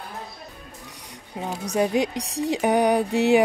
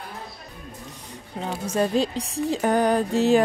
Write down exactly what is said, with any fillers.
Alors vous avez ici euh, des